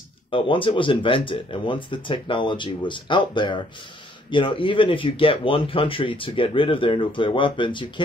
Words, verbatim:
uh, once it was invented and once the technology was out there, you know, even if you get one country to get rid of their nuclear weapons, you can't